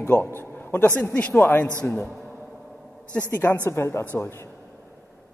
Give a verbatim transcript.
Gott. Und das sind nicht nur Einzelne, es ist die ganze Welt als solche.